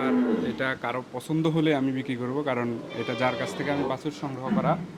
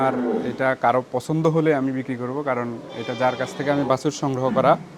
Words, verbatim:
আর এটা কারো পছন্দ হলে আমি বিক্রি করব, কারণ এটা যার কাছ থেকে আমি বাছুর সংগ্রহ করা